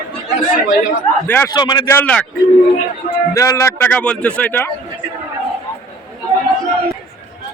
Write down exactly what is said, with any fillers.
দেড়শো মানে দেড় লাখ দেড় লাখ টাকা বলতেছে এটা।